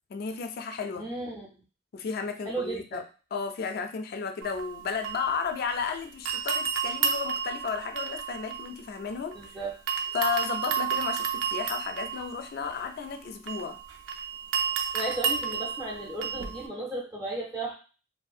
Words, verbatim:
إن هي فيها سياحة حلوة، إمم. وفيها أماكن حلو جدًا. كويسة، آه فيها أماكن حلوة كده وبلد بقى عربي على الأقل أنتِ مش هتضطري تتكلمي لغة مختلفة ولا حاجة والناس فاهماكِ وأنتِ فاهماهم، بالضبط. فضبّطنا كده مع شركة سياحة وحجزنا ورُحنا قعدنا هناك أسبوع. أنا عايزة أقول لِك إني باسمع إن الأردن دي المناظر الطبيعية فيها